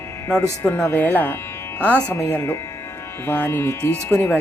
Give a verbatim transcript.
నడుస్తున్న వేళ ఆ సమయంలో వానిని తీసుకుని వెళ్ళ